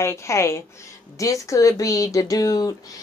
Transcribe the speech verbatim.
like, hey, this could be the dude